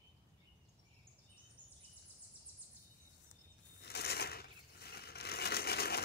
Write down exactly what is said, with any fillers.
(no speech)